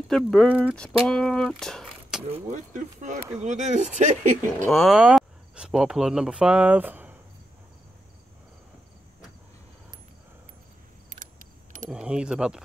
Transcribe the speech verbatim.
The bird spot. Yo, what the fuck is with this thing? Uh, spark plug number five. And he's about to